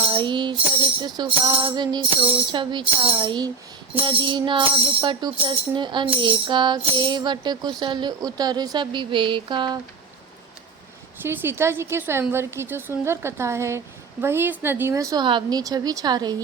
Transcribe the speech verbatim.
आई। सरित सुहावनी सो छवि छाई, नदी नाव पटु प्रश्न अनेका, केवट कुशल उतर सब विवेका। श्री सीता जी के स्वयंवर की जो सुंदर कथा है, वही इस नदी में सुहावनी छवि छा रही